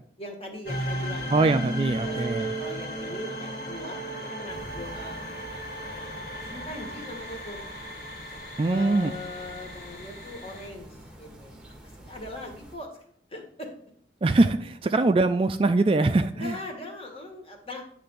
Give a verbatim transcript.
Yang tadi yang saya bilang. Oh, yang tadi, oke. Kalau yang ini yang kedua, nah bunga Simpanji itu. Hmm. Uh, dan dia tuh orange gitu. Ada lagi kok. Sekarang udah musnah gitu ya? Nggak ada. Nah,